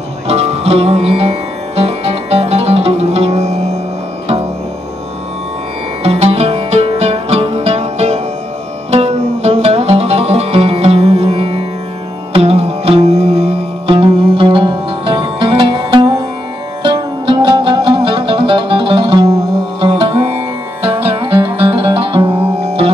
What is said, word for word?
(no speech)